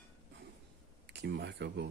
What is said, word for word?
Que marca boa.